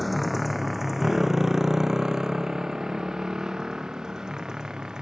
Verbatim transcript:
(no speech)